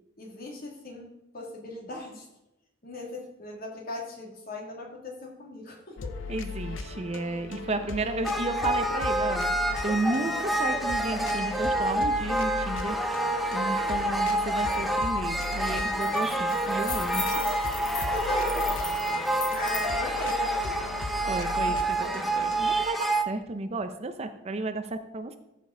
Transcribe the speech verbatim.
Existe sim possibilidade nesse, nesse aplicativo, só ainda não aconteceu comigo. Existe, é, e foi a primeira vez que eu falei pra ele, ó, eu nunca saí com ninguém do Tinder, eu estou há um dia no Tinder, então você vai ser o primeiro. Aí ele botou assim, eu amo. Foi, foi isso que aconteceu. Vai dar certo, amigo, ó, se deu certo pra mim, vai dar certo pra você.